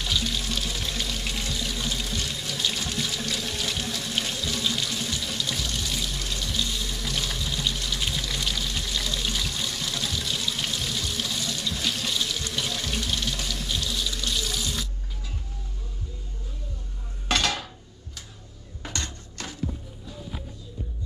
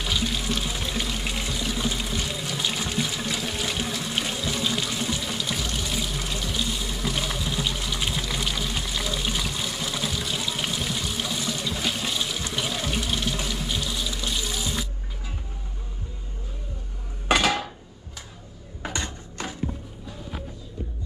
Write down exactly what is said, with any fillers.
(no speech)